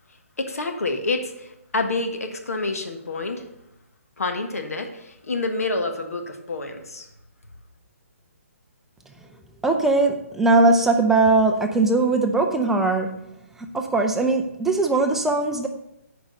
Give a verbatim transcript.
Exactly. It's a big exclamation point, pun intended, in the middle of a book of poems. Okay, now let's talk about I Can Do It With a Broken Heart. Of course, I mean, this is one of the songs